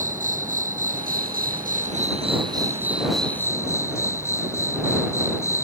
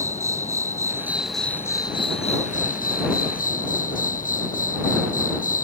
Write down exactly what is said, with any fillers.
(no speech)